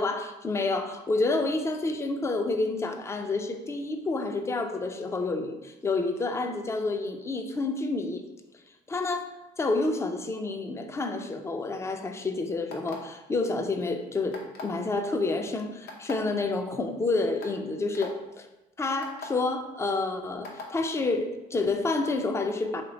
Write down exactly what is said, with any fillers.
是没有。我觉得我印象最深刻的，我会跟你讲的案子是第一部还是第二部的时候，有一有一个案子叫做《隐逸村之谜》，它呢，在我幼小的心灵里面看的时候，我大概才十几岁的时候，幼小心里面就是埋下了特别深深的那种恐怖的影子，就是他说，呃，他是整个犯罪手法就是把